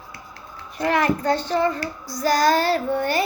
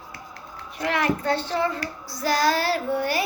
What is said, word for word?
Şöyle arkadaşlar çok güzel böyle